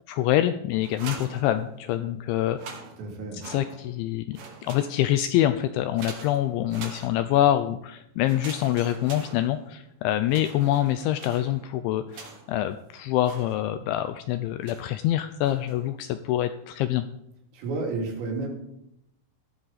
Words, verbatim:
Pour elle, mais également pour ta femme, tu vois? Donc heu, Tout à fait. c'est ça qui en fait, qui est risqué, en fait, en l'appelant ou en essayant de la voir ou même juste en lui répondant finalement. Heu, mais au moins un message, tu as raison pour, heu heu, pouvoir, heu, bah, au final, heu, la prévenir. Ça, j'avoue que ça pourrait être très bien. Tu vois? Et je pourrais même